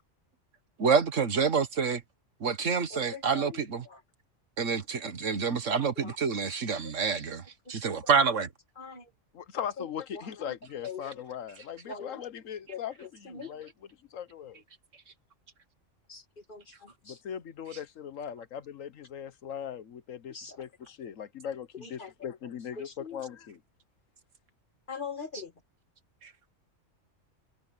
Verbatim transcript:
Well, because J-Mo said what Tim say. I know people, and then T- and J-Mo said I know people too. And then she got mad, girl. She said, "Well, find a way." So I said, "Well, he's like, yeah, find a ride." Like, bitch, I wasn't even talking to you. Like, what are you talking about? But Tim be doing that shit a lot. Like, I've been letting his ass slide with that disrespectful shit. Like, you're not gonna keep disrespecting me, nigga. What's wrong with you?